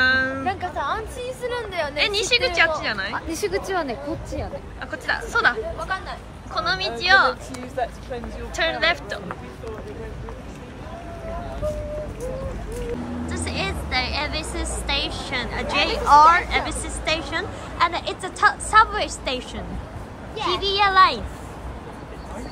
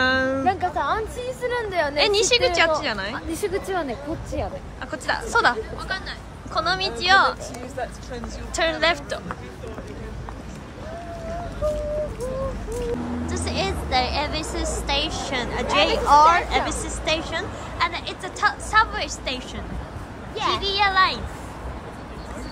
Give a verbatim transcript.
なんかさ、安心するんだよね。え、西口あっちじゃない？あ、西口はね、こっちやね。あ、こっちだ。そうだ。わかんない。この道を turn left。This is the Ebisu station, a J R Ebisu station, and it's a subway station. Hibiya line.